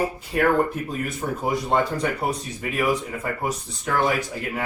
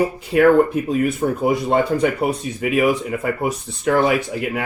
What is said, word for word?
don't care what people use for enclosures. A lot of times I post these videos, and if I post the Sterilite's, I get